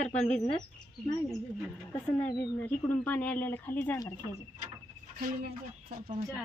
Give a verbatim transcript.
पण भिजणार नाही, कसं नाही भिजणार, इकडून पाणी आलेलं खाली जाणार, खाली नाही